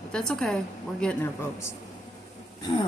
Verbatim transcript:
But that's okay. We're getting there, folks.